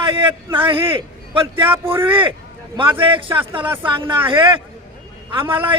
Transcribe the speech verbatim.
येत नाही, पण त्यापूर्वी माझं एक शासनाला सांगणं आहे, आम्हाला